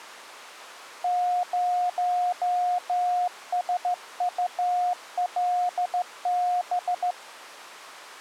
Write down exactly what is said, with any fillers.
(no speech)